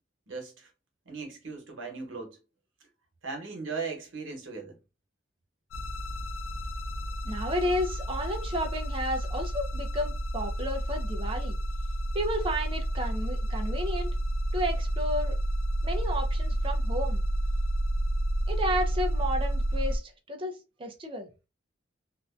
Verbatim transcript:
just any excuse to buy new clothes. Family enjoy experience together. Nowadays, online shopping has also become popular for Diwali. People find it con- convenient to explore many options from home. It adds a modern twist to the festival.